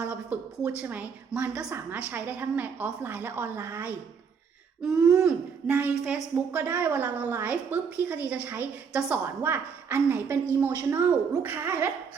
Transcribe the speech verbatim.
พอเราไปฝึกพูดใช่ไหมมันก็สามารถใช้ได้ทั้งในออฟไลน์และออนไลน์อืมใน Facebook ก็ได้เวลาเราไลฟ์ปุ๊บพี่คดีจะใช้จะสอนว่าอันไหนเป็น emotional ลูกค้าเห็นไหม